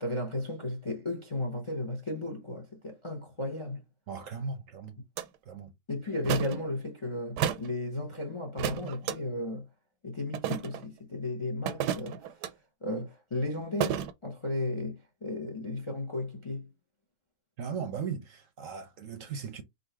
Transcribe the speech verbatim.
T'avais l'impression que c'était eux qui ont inventé le basketball, quoi. C'était incroyable. Ah, clairement, clairement, clairement. Et puis, il y avait également le fait que les entraînements, apparemment, étaient, euh, étaient mythiques aussi. C'était des, des matchs euh, euh, légendaires entre les, les, les différents coéquipiers. Clairement, bah oui. Ah, le truc, c'est que